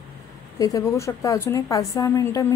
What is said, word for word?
तर इथे बघू शकता अजून एक पाच दहा मिनिटं मी